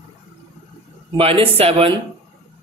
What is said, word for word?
minus seven